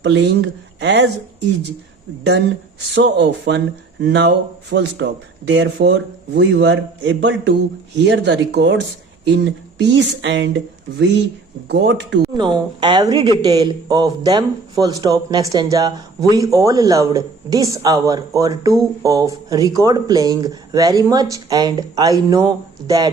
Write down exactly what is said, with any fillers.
playing as is done so often now, full stop. Therefore, we were able to hear the records in peace and we got to know every detail of them, full stop. Next stanza. We all loved this hour or two of record playing very much, and I know that